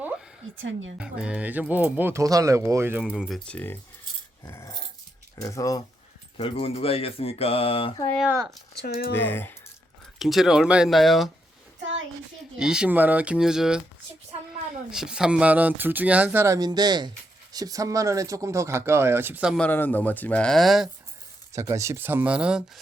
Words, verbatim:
이천 년. 네, 이제 뭐 뭐 더 살래고 이 정도면 됐지. 네, 그래서 결국은 누가 이겼습니까? 저요. 저요. 네. 김채련 얼마 했나요? 저 이십이요. 이십만 원. 김유준 십삼만 원. 십삼만 원. 둘 중에 한 사람인데 십삼만 원에 조금 더 가까워요. 십삼만 원은 넘었지만 잠깐 십삼만 원.